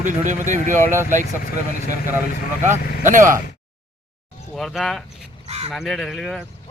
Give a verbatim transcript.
पुढील व्हिडिओमध्ये व्हिडिओ आवडल्यास लाईक सबस्क्राईब आणि शेअर करायला विसरू नका. धन्यवाद. वर्धा नांदेड रेल्वे